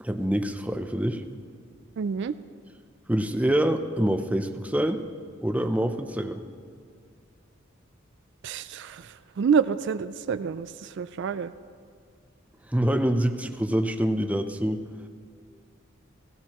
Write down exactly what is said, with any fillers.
Ich habe die nächste Frage für dich. Mhm. Würdest du eher immer auf Facebook sein oder immer auf Instagram? hundert Prozent Instagram, was ist das für eine Frage? neunundsiebzig Prozent stimmen die dazu.